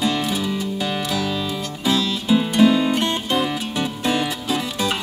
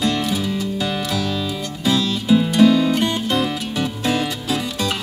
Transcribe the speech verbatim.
(no speech)